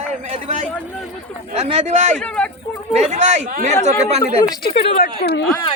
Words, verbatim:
মেহেদি ভাই মেহেদি ভাই মেহেদি ভাই মেয়ের চোখে পানি দেন।